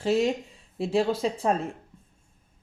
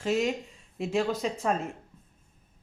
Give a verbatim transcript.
créer et des recettes salées.